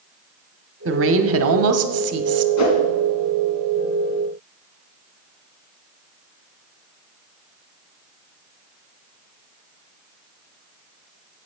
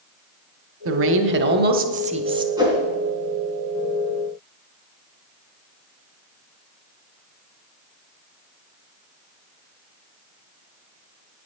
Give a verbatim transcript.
The rain had almost ceased.